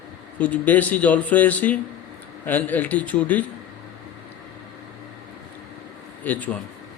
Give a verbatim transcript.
whose base is also A C and altitude is H one.